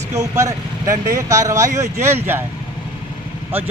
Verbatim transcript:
के ऊपर दंडनीय कार्रवाई हो, जेल जाए।